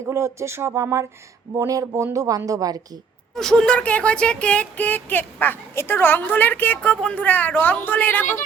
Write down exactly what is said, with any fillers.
এগুলো হচ্ছে সব আমার বোনের বন্ধু বান্ধব আর কি। সুন্দর কেক হয়েছে, কেক কেক কেক বাহ, এ তো রং দোলের কেক গো বন্ধুরা, রং দোলে এরকম